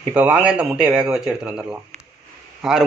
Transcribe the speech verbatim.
இப்போ வாங்க இந்த முட்டையை வேக வச்சு எடுத்துகிட்டு வந்துடலாம். ஆறு